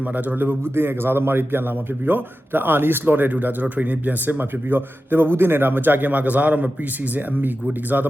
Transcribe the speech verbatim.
မှာဒါကျွန်တော် Liverpool အသင်းရဲ့ကစားသမားတွေပြန်လာမှာဖြစ်ပြီးတော့ဒါ early slot တဲ့တူဒါကျွန်တော် training ပြန်ဆင်းမှာဖြစ်ပြီးတော့ Liverpool အသင်းနဲ့ဒါမကြခင်မှာကစားရတော့ pre-season အမီကိုဒီကစား